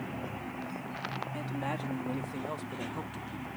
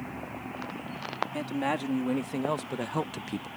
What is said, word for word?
Can't imagine you anything else but a help to people.